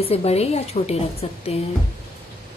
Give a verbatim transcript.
इसे बड़े या छोटे रख सकते हैं।